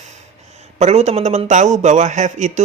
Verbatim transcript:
Perlu teman-teman tahu bahwa have itu